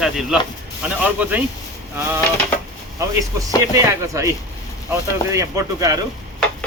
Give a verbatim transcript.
साथीहरु ल। अनि अर्को चाहिँ अब यसको सेटै आएको छ है। अब तपाईको यहाँ बटुकाहरु